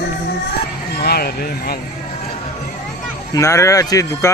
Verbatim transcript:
माळ रे माळ नारळाची दुकान